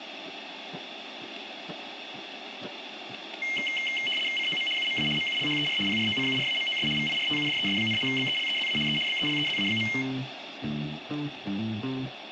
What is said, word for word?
(no speech)